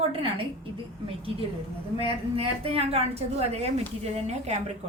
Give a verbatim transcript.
കോട്ടനാണ് ഇത് മെറ്റീരിയൽ വരുന്നത്. നേരത്തെ ഞാൻ കാണിച്ചതും അതേ മെറ്റീരിയൽ തന്നെ, ക്യാമ്പ്രിക് കോട്ടൺ.